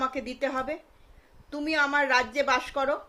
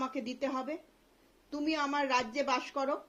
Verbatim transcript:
আমাকে দিতে হবে। তুমি আমার রাজ্যে বাস করো,